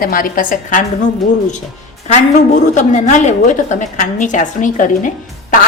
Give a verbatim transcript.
તમારી પાસે ખાંડનું બૂરું છે, ખાંડનું બૂરું તમને ન લેવું હોય તો તમે ખાંડની ચાસણી કરીને